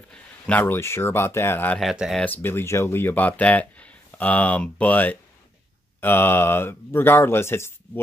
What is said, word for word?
Not really sure about that. I'd have to ask Billy Joe Lee about that. Um, but uh, regardless, it's